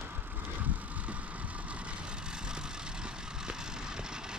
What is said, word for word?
(no speech)